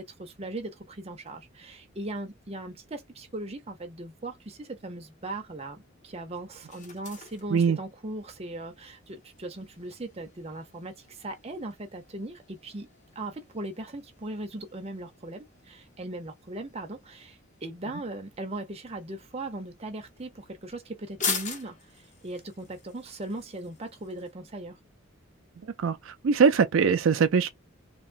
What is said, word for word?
Être soulagée, d'être prise en charge et il y a un il y a un petit aspect psychologique, en fait, de voir, tu sais, cette fameuse barre-là qui avance en disant: «C'est bon, c'est Oui. en cours, c'est, heu» de de toute façon, tu le sais, tu as dans l'informatique, ça aide, en fait, à tenir et puis, ah, en fait, pour les personnes qui pourraient résoudre eux-mêmes leurs problèmes elles-mêmes leurs problèmes, pardon et Mmh. ben, heu, elles vont réfléchir à deux fois avant de t'alerter pour quelque chose qui est peut-être minime et elles te contacteront seulement si elles ont pas trouvé de réponse ailleurs. D'accord. Oui, c'est vrai que ça peut ça ça peut